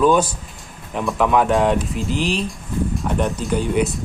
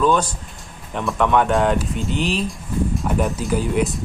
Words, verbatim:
Plus. Yang pertama ada D V D, ada tiga U S B